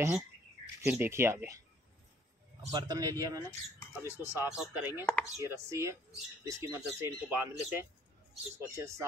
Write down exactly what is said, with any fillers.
हैं, फिर देखिए आगे। अब बर्तन ले लिया मैंने, अब इसको साफ ऑफ करेंगे। ये रस्सी है, इसकी मदद से इनको बांध लेते हैं, इसको अच्छे से